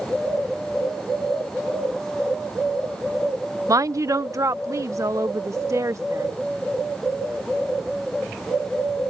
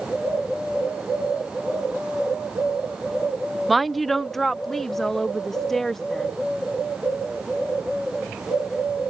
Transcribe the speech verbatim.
Mind you don't drop leaves all over the stairs then.